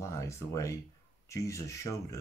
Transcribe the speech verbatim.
lies the way Jesus showed us.